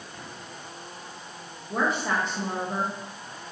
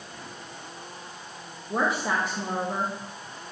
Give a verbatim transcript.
Work stocks, moreover,